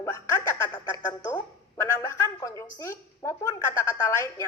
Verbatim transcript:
mengubah kata-kata tertentu, menambahkan konjungsi, maupun kata-kata lainnya